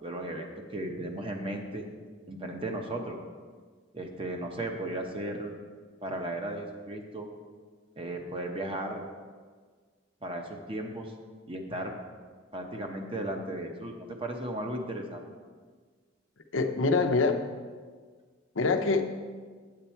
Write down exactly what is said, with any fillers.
pero eventos que tenemos en mente, enfrente de nosotros. Este, no sé, podría ser para la era de Jesucristo, eh, poder viajar para esos tiempos y estar prácticamente delante de Jesús. ¿No te parece como algo interesante? Eh, mira, mira, mira que